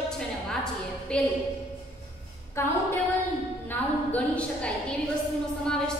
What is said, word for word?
છે ને વાંચીએ. પહેલું કાઉન્ટેબલ નાઉન ગણી શકાય તેવી વસ્તુનો સમાવેશ